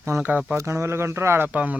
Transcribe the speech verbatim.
మనకు ఆడ పక్కన వెళ్ళకుంటారు, ఆడ పదమూడు